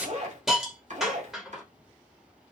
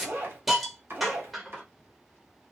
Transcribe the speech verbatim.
(no speech)